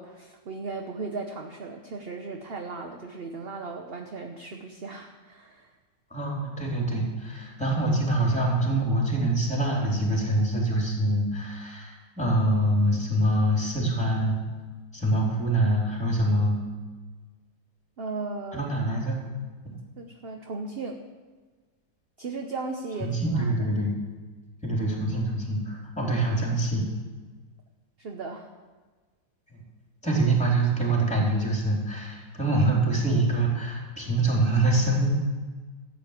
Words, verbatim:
我应该不会再尝试了，确实是太辣了，就是已经辣到完全吃不下。啊，对对对，然后我记得好像中国最能吃辣的几个城市就是，呃，什么四川，什么湖南，还有什么，还有呃，哪来着？四川、重庆，其实江西也重庆，对挺辣的。对对对，对对对，重庆重庆，哦对，还有江西，是的，这几个地方就是给我的感觉就是，跟我们不是一个品种的生物。